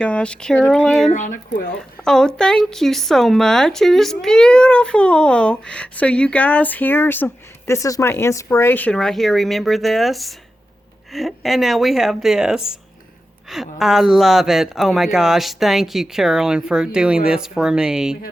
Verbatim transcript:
gosh, Carolyn. On a quilt. Oh, thank you so much. It is beautiful. So you guys, here's, this is my inspiration right here. Remember this? And now we have this. Wow. I love it. Oh my gosh. Thank you, Carolyn, for doing this for me.